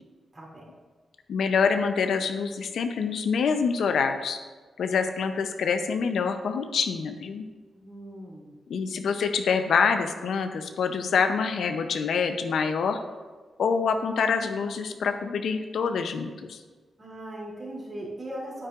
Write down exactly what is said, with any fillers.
Tá bem. O melhor é manter as luzes sempre nos mesmos horários, pois as plantas crescem melhor com a rotina, viu? Hum, E se você tiver várias plantas, pode usar uma régua de L E D maior ou apontar as luzes para cobrir todas juntas. ah, entendi. E olha só,